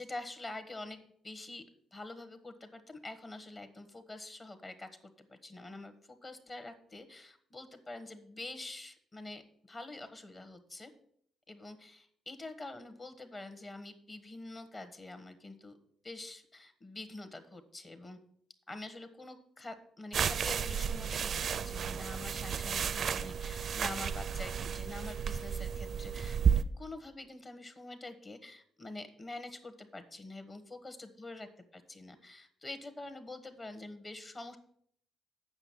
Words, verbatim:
যেটা আসলে আগে অনেক বেশি ভালোভাবে করতে পারতাম। এখন আসলে একদম ফোকাস সহকারে কাজ করতে পারছি না। মানে আমার ফোকাসটা রাখতে বলতে পারেন যে বেশ মানে ভালোই অসুবিধা হচ্ছে। এবং এইটার কারণে বলতে পারেন যে আমি বিভিন্ন কাজে আমার কিন্তু বেশ বিঘ্নতা ঘটছে এবং আমি আসলে কোনো খা মানে খাতে আসলে সময়টা দিতে পারছি না। না আমার সাংসারিক জীবনে, না আমার বাচ্চার ক্ষেত্রে, না আমার বিজনেসের ক্ষেত্রে। মানে কোনোভাবেই কিন্তু আমি সময়টাকে মানে ম্যানেজ করতে পারছি না এবং ফোকাসটা ধরে রাখতে পারছি না। তো এটার কারণে বলতে পারেন যে আমি বেশ সমস্যার